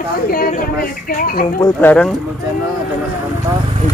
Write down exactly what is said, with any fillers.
Ngumpul bareng.